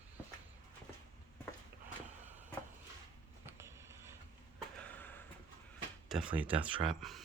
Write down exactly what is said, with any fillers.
Definitely a death trap.